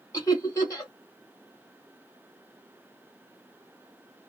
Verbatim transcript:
(no speech)